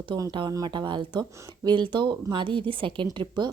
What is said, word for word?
ఉంటాం అనమాట వాళ్ళతో. వీళ్ళతో మాది ఇది సెకండ్ ట్రిప్.